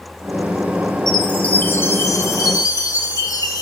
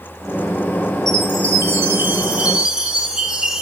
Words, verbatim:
(no speech)